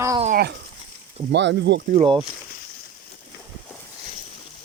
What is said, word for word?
Ah, op mij, nu word ik nu los.